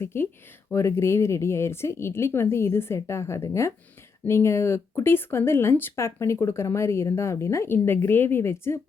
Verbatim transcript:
தோசைக்கு ஒரு gravy ready ஆயிடுச்சு. இட்லிக்கு வந்து இது செட் ஆகாதுங்க. நீங்கள் குட்டீஸ்க்கு வந்து லஞ்ச் பேக் பண்ணி கொடுக்குற மாதிரி இருந்தால் அப்படின்னா இந்த கிரேவி வச்சு